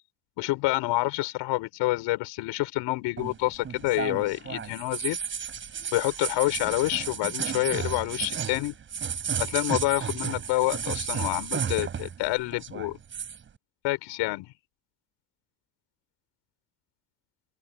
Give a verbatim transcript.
وشوف بقى، انا ما اعرفش الصراحه هو بيتسوى ازاي، بس اللي شفت انهم بيجيبوا طاسه It كده ي- sounds يدهنوها right. زيت، ويحطوا الحواوشي على وش، وبعدين شويه يقلبوا على الوش التاني. هتلاقي الموضوع ياخد منك بقى وقت اصلا، وعمال ت- ت- تقلب That's right. وفاكس يعني.